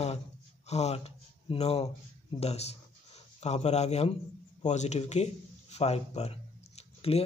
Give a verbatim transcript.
सात, आठ, नौ, दस। कहाँ पर आ गए हम? पॉजिटिव के फाइव पर। क्लियर।